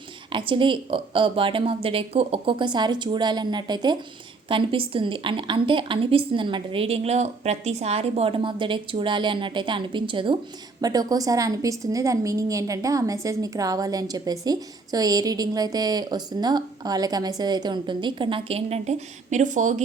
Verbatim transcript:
Actually bottom of the deck ఒక్కొక్కసారి చూడాలన్నట్టయితే కనిపిస్తుంది అని అంటే అనిపిస్తుంది అనమాట. రీడింగ్లో ప్రతిసారి బాటమ్ ఆఫ్ ద డెక్ చూడాలి అన్నట్టయితే అనిపించదు, బట్ ఒక్కోసారి అనిపిస్తుంది. దాని మీనింగ్ ఏంటంటే ఆ మెసేజ్ మీకు రావాలి అని చెప్పేసి. సో ఏ రీడింగ్లో అయితే వస్తుందో వాళ్ళకి ఆ మెసేజ్ అయితే ఉంటుంది. ఇక్కడ నాకు ఏంటంటే మీరు ఫోర్